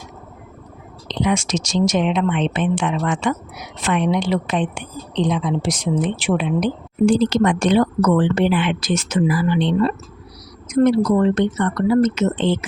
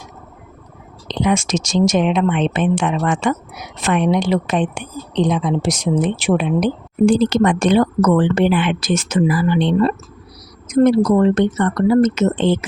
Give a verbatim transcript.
ఇలా స్టిచ్చింగ్ చేయడం అయిపోయిన తర్వాత ఫైనల్ లుక్ అయితే ఇలా కనిపిస్తుంది చూడండి. దీనికి మధ్యలో గోల్డ్ బీడ్ యాడ్ చేస్తున్నాను నేను. సో మీరు గోల్డ్ బీడ్ కాకుండా మీకు ఏ